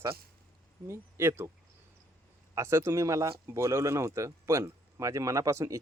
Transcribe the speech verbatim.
मी येतो. असं तुम्ही मला बोलवलं नव्हतं, पण माझी मनापासून